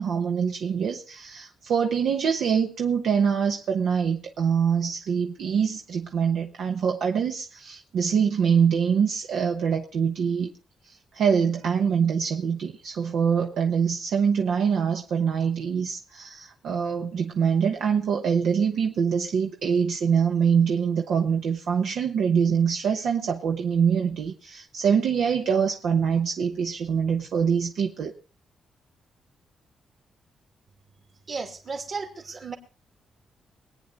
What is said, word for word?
hormonal changes. For teenagers, eight to ten hours per night uh, sleep is recommended, and for adults, the sleep maintains uh, productivity, health, and mental stability. So, for adults, seven to nine hours per night is uh, recommended, and for elderly people, the sleep aids in uh, maintaining the cognitive function, reducing stress, and supporting immunity. seven to eight hours per night sleep is recommended for these people. Yes, rest helps